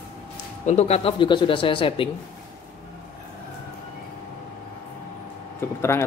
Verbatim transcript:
Untuk cut off juga sudah saya setting. Cukup terang ya